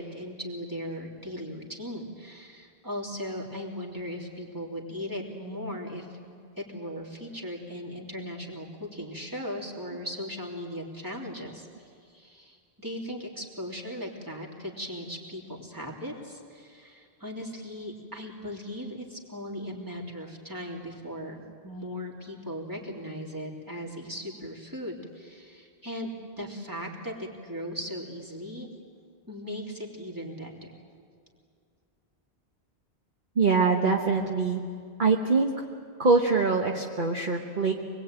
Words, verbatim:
into their daily routine. Also, I wonder if people would eat it more if it were featured in international cooking shows or social media challenges. Do you think exposure like that could change people's habits? Honestly, I believe it's only a matter of time before more people recognize it as a superfood. And the fact that it grows so easily makes it even better. Yeah, definitely. I think cultural exposure plays